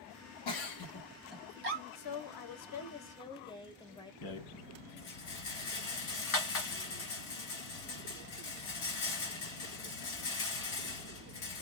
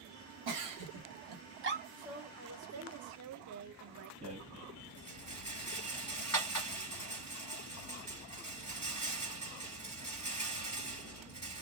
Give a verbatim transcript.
So I was playing this whole day in Bright. Okay.